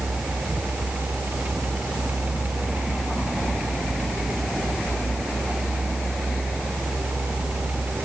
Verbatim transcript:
(no speech)